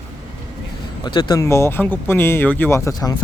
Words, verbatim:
어쨌든 뭐 한국분이 여기 와서 장사